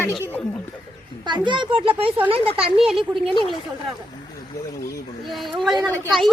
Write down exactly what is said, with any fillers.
பஞ்சாயத்து போர்ட்ல போய் சொன்னா இந்த தண்ணி எள்ளி குடிங்கன்னு எங்களுக்கு சொல்றாங்க. உங்களை நாங்க கை